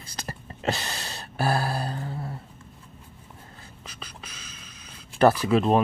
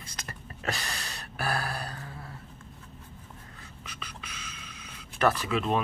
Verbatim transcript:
Uh, that's a good one.